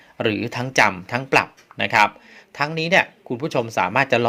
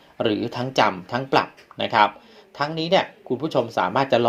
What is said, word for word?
หรือทั้งจำทั้งปรับนะครับทั้งนี้เนี่ยคุณผู้ชมสามารถจะ